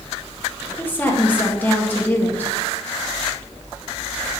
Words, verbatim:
He sat himself down to do it.